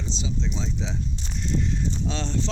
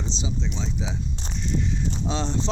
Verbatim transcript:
It's something like that. Uh,